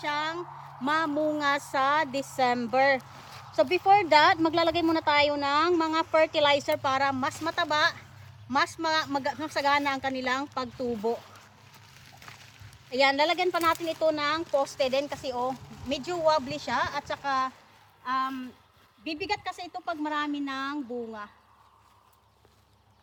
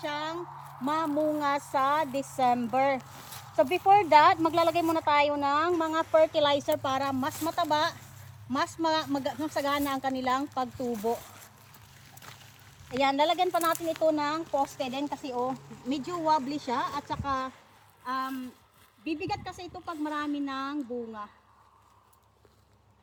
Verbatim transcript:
siyang mamunga sa December. So before that, maglalagay muna tayo ng mga fertilizer para mas mataba, mas masagana ang kanilang pagtubo. Ayan, lalagyan pa natin ito ng poste din kasi oh, medyo wobbly siya at saka um, bibigat kasi ito pag marami ng bunga.